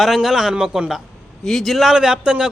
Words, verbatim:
వరంగల్, హన్మకొండ ఈ జిల్లాల వ్యాప్తంగా